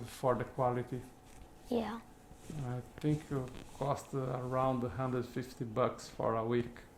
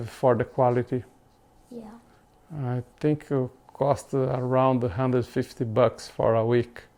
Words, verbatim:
for the quality. Yeah. I think it costs around one hundred fifty bucks for a week.